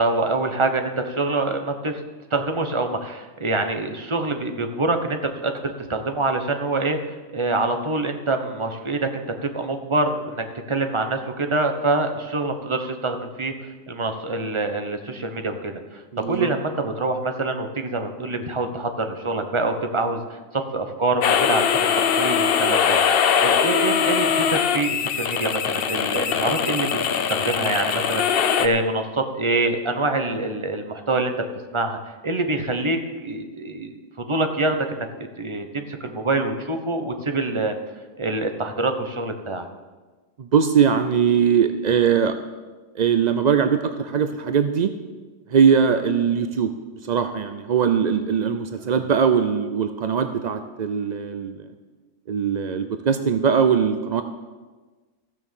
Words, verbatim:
هو أول حاجة إن أنت في الشغل ما بتستخدموش أو ما يعني الشغل بي بيجبرك إن أنت مش قادر تستخدمه علشان هو إيه، آآ على طول أنت ما هوش في إيدك، أنت بتبقى مُجبر إنّك تتكلّم مع الناس وكده، فالشغل ما بتقدرش تستخدم فيه المنص ال السوشيال ميديا وكده. طَب قُل لي بالضبط. لمّا أنت بتروّح مثلًا وبتيجي زي ما بتقول لي بتحاول تحضّر لشغلك بقى وبتبقى عاوز تصفّي أفكارك وكده علشان التحضير والكلام ده، آآ إيه إيه إيه اللي بيفيدك في السوشيال ميديا مثلًا، ال العروض إيه اللي بتستخدمها يعني مثلًا، آآ منصات إيه، أنواع ال ال المحتوى اللي أنت بتسمعها، إيه اللي بيخلّيك آآ فضولك ياخدك إنّك ت ت تمسك الموبايل وتشوفه وتسيب ال ال التحضيرات والشغل بتاعك؟ بُص يعني آآ آآ لمّا بارجع البيت أكتر حاجة في الحاجات دي هي اليوتيوب بصراحة يعني، هو ال ال ال المسلسلات بقى وال والقنوات بتاعة ال ال ال الpodcasting بقى والقنوات